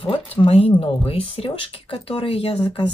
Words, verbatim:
Вот мои новые сережки, которые я заказала.